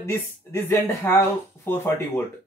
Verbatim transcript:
this this end have four forty volt.